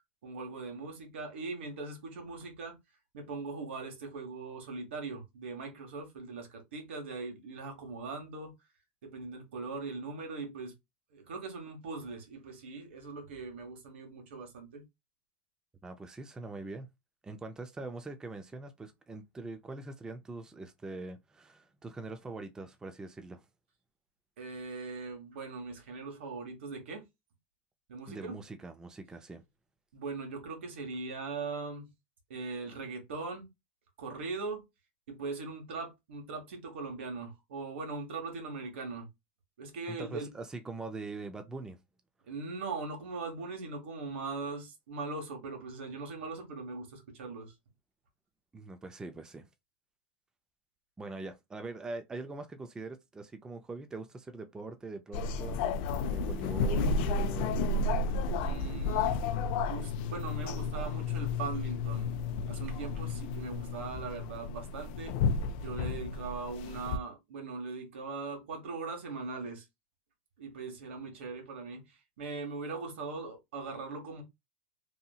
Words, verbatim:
pongo algo de música y mientras escucho música me pongo a jugar este juego solitario de Microsoft, el de las carticas, de ahí irlas acomodando, dependiendo del color y el número y pues eh, creo que son puzzles y pues sí, eso es lo que me gusta a mí mucho bastante. Ah, pues sí, suena muy bien. En cuanto a esta música que mencionas, pues, entre cuáles estarían tus, este, tus géneros favoritos, por así decirlo, Eh, bueno, mis géneros favoritos de qué? ¿De de música? música, música, sí. Bueno, yo creo que sería el reggaetón, corrido y puede ser un trap, un trapcito colombiano o bueno, un trap latinoamericano. Es que el, Entonces, el- así como de Bad Bunny. no, no como Bad Bunny, sino como más maloso, pero pues o sea, yo no soy maloso, pero me gusta escucharlos. No, pues sí, pues sí. Bueno, ya. A ver, ¿hay, hay algo más que consideres así como un hobby? ¿Te gusta hacer deporte de pronto? Eh, voleibol. Mm, me gus- bueno, a mí me gustaba mucho el badminton. Hace un tiempo sí que me gustaba, la verdad, bastante. Yo le dedicaba una, bueno, le dedicaba cuatro horas semanales y pues era muy chévere para mí. Me, me hubiera gustado agarrarlo como